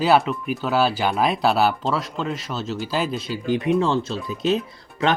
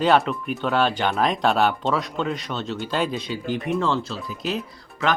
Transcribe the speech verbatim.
আটককৃতরা জানায় তারা পরস্পরের সহযোগিতায় দেশের বিভিন্ন অঞ্চল থেকে